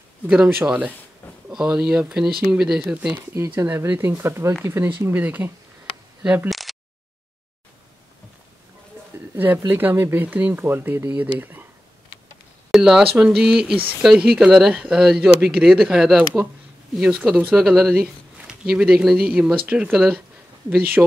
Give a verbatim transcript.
गरम शॉल है। और ये फिनिशिंग भी देख सकते हैं, ईच एंड एवरीथिंग, कटवर्क की फिनिशिंग भी देखें। रेप्लिका रेप्लिका में बेहतरीन क्वालिटी है, ये देख लें। लास्ट वन जी इसका ही कलर है, जो अभी ग्रे दिखाया था आपको, ये उसका दूसरा कलर है जी। ये भी देख लें जी, ये मस्टर्ड कलर विद शो